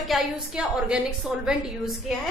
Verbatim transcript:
क्या यूज किया, organic solvent use किया है।